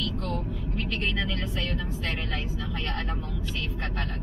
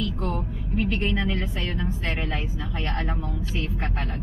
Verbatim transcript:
Pico, ibibigay na nila sa'yo ng sterilized na, kaya alam mong safe ka talaga.